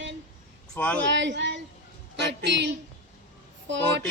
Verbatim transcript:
twelve, thirteen, fourteen.